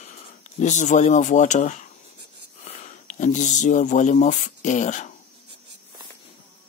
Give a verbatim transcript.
This is volume of water and this is your volume of air.